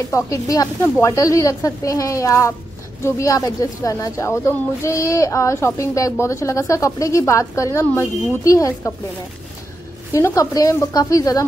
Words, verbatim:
Pocket भी आप इसमें बॉटल भी रख सकते हैं या जो भी आप एडजस्ट करना चाहो। तो मुझे ये शॉपिंग बैग बहुत अच्छा लगा। इसका कपड़े की बात करें ना, मजबूती है इस कपड़े में, यू नो कपड़े में काफ़ी ज़्यादा